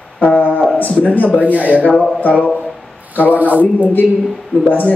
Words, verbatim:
Uh, sebenarnya banyak ya, kalau kalau kalau anak U I mungkin membahasnya